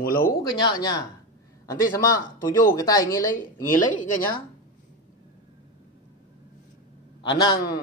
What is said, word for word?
Mulu ke nya. Nanti sama tujuh kita ngilai, ngilai ke nya. Anang